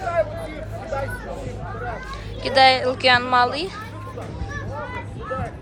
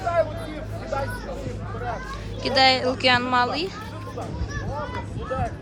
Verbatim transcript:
Кидає Лук'ян малий.